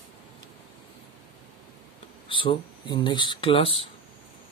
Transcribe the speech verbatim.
So in next class